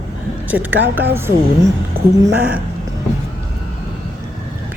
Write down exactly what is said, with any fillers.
เจ็ดพันเก้าร้อยเก้าสิบคุ้มมาก